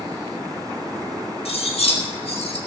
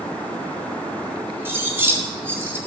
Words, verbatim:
(no speech)